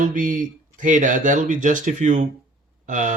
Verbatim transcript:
will be theta. That will be just if you uh,